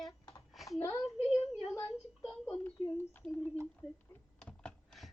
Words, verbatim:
Ne yapayım? Yalancıktan konuşuyormuşsun gibi hissettim.